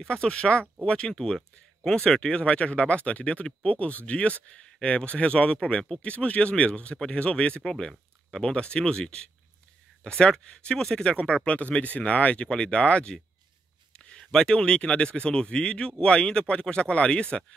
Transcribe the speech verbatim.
e faça o chá ou a tintura. Com certeza vai te ajudar bastante. Dentro de poucos dias é, você resolve o problema. Pouquíssimos dias mesmo você pode resolver esse problema, tá bom? Da sinusite. Tá certo? Se você quiser comprar plantas medicinais de qualidade, vai ter um link na descrição do vídeo, ou ainda pode conversar com a Larissa